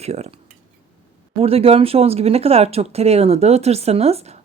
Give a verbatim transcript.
döküyorum. Burada görmüş olduğunuz gibi ne kadar çok tereyağını dağıtırsanız